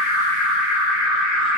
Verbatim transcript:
(no speech)